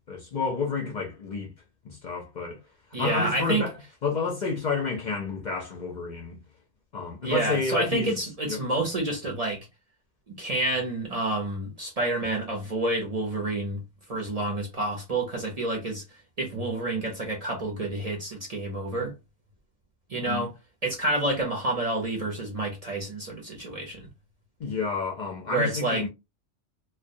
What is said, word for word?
well, Wolverine can like leap and stuff, but yeah, I think. Let, let's say Spider-Man can move faster than Wolverine. Um, yeah, say, so like, I think it's it's you know, mostly just that like, can um, Spider-Man avoid Wolverine for as long as possible? Because I feel like is if Wolverine gets like a couple good hits, it's game over. You know, mm-hmm. it's kind of like a Muhammad Ali versus Mike Tyson sort of situation. Yeah, um, where it's thinking... like